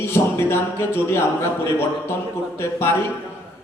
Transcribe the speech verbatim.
এই সংবিধানকে যদি আমরা পরিবর্তন করতে পারি